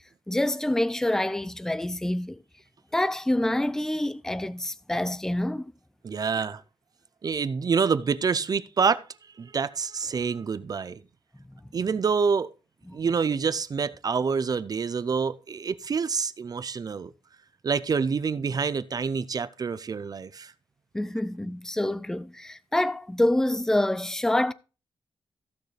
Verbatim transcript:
just to make sure I reached very safely. That humanity at its best, you know. Yeah. It- you know, the bittersweet part? That's saying goodbye. Even though, you know, you just met hours or days ago, it feels emotional. Like you're leaving behind a tiny chapter of your life. So true. But those uh, short